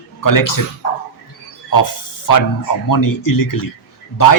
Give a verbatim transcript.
collection of fund or money illegally by